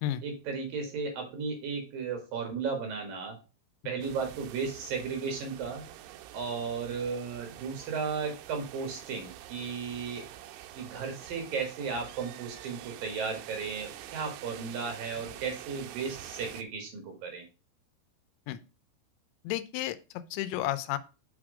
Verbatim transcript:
हुँ, एक तरीके से अपनी एक फ़ॉर्मूला बनाना, पहली बात तो वेस्ट सेग्रीगेशन का और दूसरा कंपोस्टिंग कि कि घर से कैसे आप कंपोस्टिंग को तैयार करें, क्या फ़ॉर्मूला है और कैसे वेस्ट सेग्रीगेशन को करें? हुँ। देखिए, सबसे जो आसान